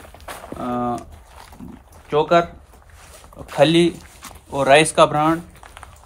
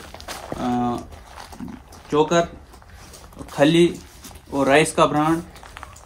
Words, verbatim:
चोकर, खली और राइस का ब्रांड,